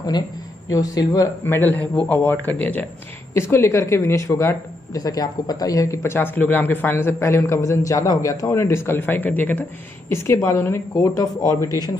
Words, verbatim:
उन्हें जो silver medal है वो अवार्ड कर दिया जाए। इसको लेकर के विनेश फोगाट, जैसा कि आपको पता ही है कि पचास किलोग्राम के फाइनल से पहले उनका वजन ज़्यादा हो गया था और उन्हें डिस्क्वालीफाई कर दिया गया था। इसके बाद उन्होंने कोर्ट ऑफ आर्बिट्रेशन